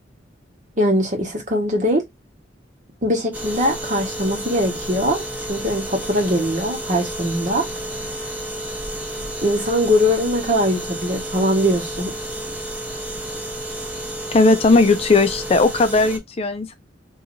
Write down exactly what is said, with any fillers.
Yani şey, işsiz kalınca değil, bir şekilde karşılaması gerekiyor. Çünkü hani fatura geliyor her sonunda. İnsan gururunu ne kadar yutabilir falan diyorsun. Evet ama yutuyor işte. O kadar yutuyor insan.